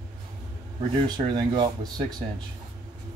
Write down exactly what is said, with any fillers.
reducer, then go up with six inch.